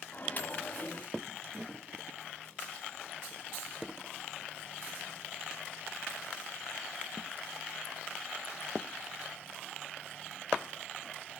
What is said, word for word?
(no speech)